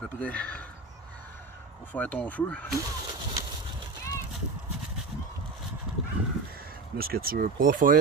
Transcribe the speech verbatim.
à peu près pour faire ton feu. Là, ce que tu veux pas faire,